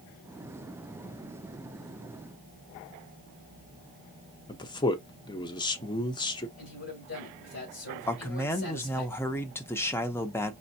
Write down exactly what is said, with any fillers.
At the foot, there was a smooth strip. Our command was now hurried to the Shiloh bat